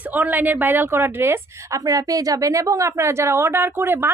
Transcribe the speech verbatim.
অনলাইনের ভাইরাল করা ড্রেস আপনারা পেয়ে যাবেন এবং আপনারা যারা অর্ডার করে